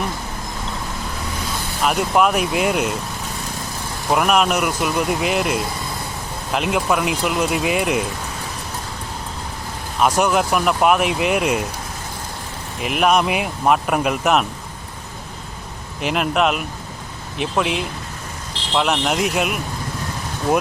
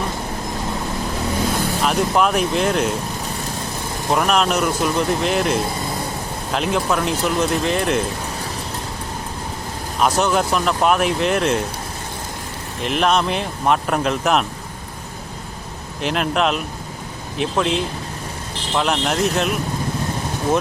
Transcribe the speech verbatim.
அது பாதை வேறு, புறநானூறு சொல்வது வேறு, கலிங்கப்பரணி சொல்வது வேறு, அசோகர் சொன்ன பாதை வேறு. எல்லாமே மாற்றங்கள் தான். ஏனென்றால் எப்படி பல நதிகள்